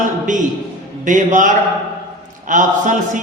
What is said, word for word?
B बेबार, option C